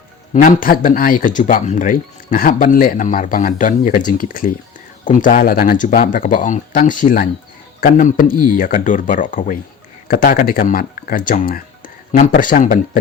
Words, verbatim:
ngam thaj ban ai ka jubab mrei ngahap ban le namar bangadon ya ka jingkit kli kumta la dangan jubab da ka baong tang silan kan nam pen i ya ka dor barok ka wei kata ka dikamat ka jonga ngam persang ban